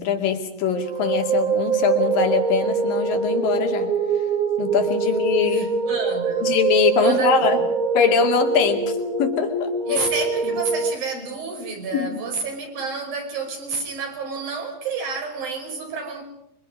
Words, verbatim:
pra ver se tu conhece algum, se algum vale a pena, senão eu já dou embora já. Não tô a fim de me, Manda. de me, como Manda fala? tudo. Perder o meu tempo. E sempre que você tiver dúvida, você me manda que eu te ensino a como não criar um Enzo para